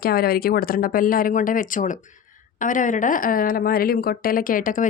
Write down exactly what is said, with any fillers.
അവരവർക്ക് കൊടുത്തിട്ടുണ്ട്. അപ്പോൾ എല്ലാവരും കൊണ്ട് വെച്ചോളും. അവരവരുടെ അലമാരയിലും കൊട്ടയിലൊക്കെ ആയിട്ടൊക്കെ